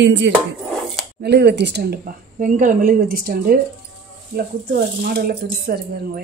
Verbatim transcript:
இஞ்சி இருக்குது. மெழுகுவத்தி ஸ்டாண்டுப்பா, வெங்கல மெழுகுவத்தி ஸ்டாண்டு. நல்லா குத்து வாக்கு மாடலில் பெருசாக இருக்குது.